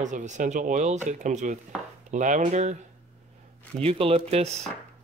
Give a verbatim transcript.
of essential oils. It comes with lavender, eucalyptus,